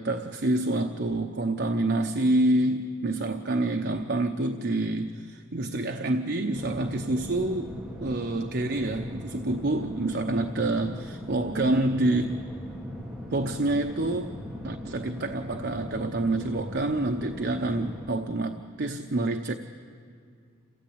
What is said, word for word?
deteksi suatu kontaminasi, misalkan ya gampang itu di industri F and B, misalkan di susu eh, dairy ya, susu bubuk, misalkan ada logam di boxnya itu, nah, bisa kita cek apakah ada kontaminasi logam, nanti dia akan otomatis mereject